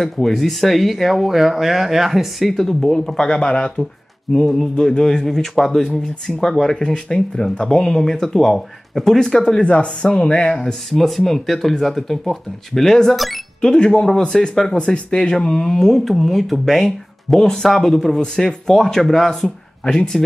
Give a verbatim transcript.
coisa. Isso aí é, o, é, é a receita do bolo para pagar barato no, no dois mil e vinte e quatro, dois mil e vinte e cinco agora que a gente está entrando, tá bom? No momento atual. É por isso que a atualização, né, se, se manter atualizado é tão importante, beleza? Tudo de bom para você, espero que você esteja muito, muito bem. Bom sábado para você, forte abraço, a gente se vê